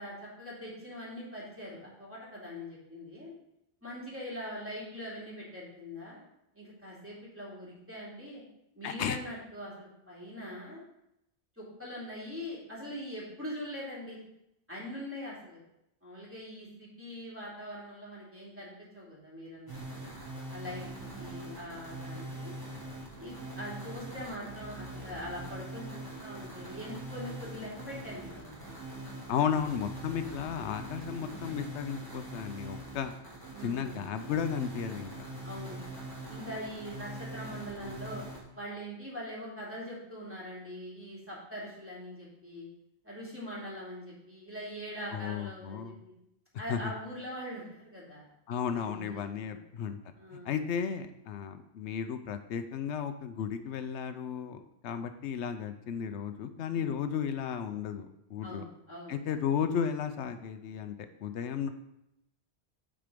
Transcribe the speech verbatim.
చక్కగా తెచ్చినవన్నీ పరిచారు. ఒకటి కదా అని చెప్పింది. మంచిగా ఇలా లైట్లు అవన్నీ పెట్టారు కింద. ఇంకా కాసేపు ఇట్లా ఉరికితే అండి మీరన్నట్టు అసలు పైన చుక్కలు ఉన్నాయి. అసలు ఎప్పుడు చూడలేదండి, అన్నీ ఉన్నాయి. అసలు మామూలుగా ఈ సిటీ వాతావరణంలో మనకి ఏం కనిపించవు కదా మీరన్నట్టు. అది చూస్తే మాత్రం అసలు అలా పడుకొని చూస్తూ ఉంటే ఎన్ని కొద్ది లెక్క పెట్టండి. అవునవును. మొత్తం ఇట్లా ఆకాశం మొత్తం విస్తరించిపోతదండి. ఒక్క చిన్న గ్యాప్ గూడా కనిపియదింక. అవును. ఇంకా ఈ నక్షత్ర మండలంలో వాళ్ళేంటి వాళ్ళేమో కథలు చెప్తూ ఉన్నారండి. ఈ సప్తఋషులని చెప్పి, ఋషి మండలం అని చెప్పి, ఇలా ఏడు ఆకారంలో ఓహో! ఉందని చెప్పి. ఆ ఆ ఊర్లో వాళ్ళు ఉంటారు కదా! అవునవును. ఇవన్నీ చెప్తుంటారు. ఆ! అయితే ఆహ్, మీరు ప్రత్యేకంగా ఒక గుడికి వెళ్లారు కాబట్టి ఇలా గడిచింది రోజు. కానీ రోజు ఇలా ఉండదు ఊర్లో. అవును. అవును. అయితే రోజు ఎలా సాగేది? అంటే ఉదయం